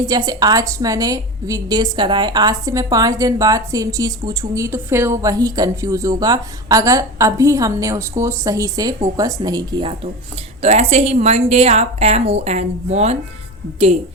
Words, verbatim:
जैसे आज मैंने वीकडेज करा है, आज से मैं पाँच दिन बाद सेम चीज़ पूछूंगी तो फिर वो वही कंफ्यूज होगा अगर अभी हमने उसको सही से फोकस नहीं किया तो। तो ऐसे ही मंडे आप एम ओ एन मॉन डे